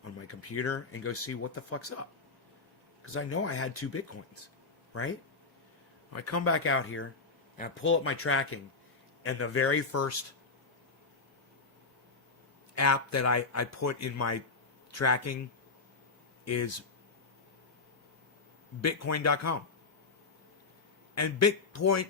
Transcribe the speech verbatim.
on my computer and go see what the fuck's up. Because I know I had two Bitcoins, right? I come back out here and I pull up my tracking, and the very first app that I, I put in my tracking is Bitcoin dot com. And Bitcoin